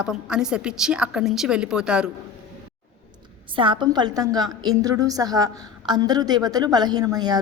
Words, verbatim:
శాపం అని శపించి అక్కడి నుంచి వెళ్ళిపోతారు. శాపం ఫలితంగా ఇంద్రుడు సహా అందరూ దేవతలు బలహీనమయ్యారు.